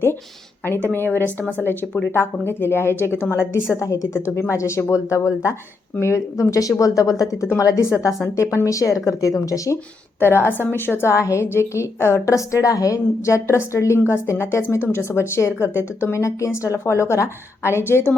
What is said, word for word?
ते. आणि इथं मी एव्हरेस्ट मसाल्याची पुडी टाकून घेतलेली आहे, जे की तुम्हाला दिसत आहे तिथं. तुम्ही माझ्याशी बोलता बोलता मी तुमच्याशी बोलता बोलता तिथं तुम्हाला दिसत असेल, ते पण मी शेअर करते तुमच्याशी. तर असं मिशोचं आहे जे की ट्रस्टेड आहे. ज्या ट्रस्टेड लिंक असते ना त्याच मी तुमच्यासोबत शेअर करते, तर तुम्ही नक्की इन्स्टाला फॉलो करा. आणि जे तुम्हाला